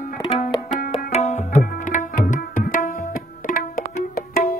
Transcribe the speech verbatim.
(no speech)